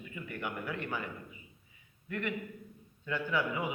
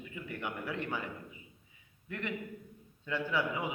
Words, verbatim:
Bütün peygamberlere iman ediyoruz. Bir gün Selahattin abi ne oldu?